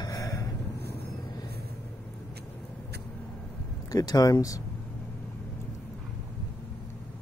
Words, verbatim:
Good times.